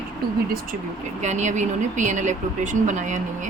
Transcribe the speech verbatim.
To be distributed, यानी अभी इन्होंने पी एन एल अप्रोप्रिएशन बनाया नहीं है।